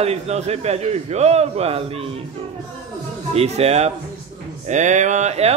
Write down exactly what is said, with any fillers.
Senão você perde o jogo, Arlindo. Isso é a... É uma... É